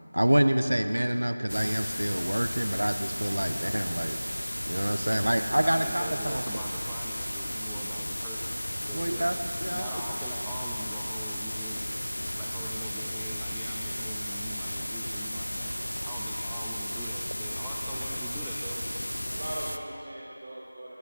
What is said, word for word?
I wouldn't even say man enough because I am still working, but I just feel like, man, like, you know what I'm saying? Like, I, I think that's less about the finances and more about the person. Because not, I don't feel like all women go hold, you feel me? Like hold it over your head, like, yeah, I make more than you, you my little bitch or you my son. I don't think all women do that. They are some women who do that though. A lot of women